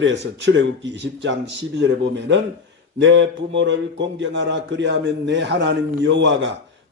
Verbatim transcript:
그래서 출애굽기 이십 장 십이 절에 보면은 내 부모를 공경하라 그리하면 내 하나님 여호와가